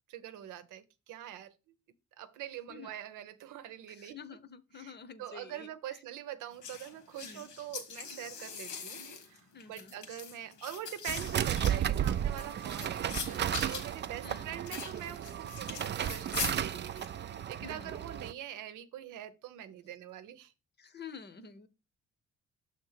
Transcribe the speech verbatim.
Trigger हो जाता है कि क्या यार इत अपने लिए मँगवाया है मैंने तुम्हारे लिए नहीं। तो अगर जी। मैं पर्सनली बताऊँ तो अगर मैं खुश हूँ तो मैं शेयर कर लेती हूँ। हुँ, बट हुँ। अगर मैं और वो डिपेंड भी करता है कि सामने वाला कौन है। अगर वो मेरी बेस्ट फ्रेंड है तो मैं उसको क्यों नहीं ज़बरदस्ती दे दूँगी। लेकिन अगर वो नहीं है, ऐवी कोई है तो मैं नहीं देने वाली।